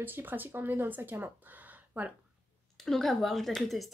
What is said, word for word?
Petit pratique à emmener dans le sac à main. Voilà. Donc à voir, je vais peut-être le tester.